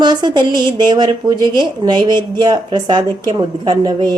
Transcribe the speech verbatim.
ಮಾಸದಲ್ಲಿ ದೇವರ ಪೂಜೆಗೆ ನೈವೇದ್ಯ ಪ್ರಸಾದಕ್ಕೆ ಮುದ್ಗನ್ನವೇ